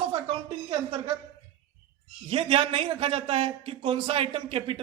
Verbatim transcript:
of accounting के अंतर्गत ये ध्यान नहीं रखा जाता है कि कौन सा आइटम कैपिटल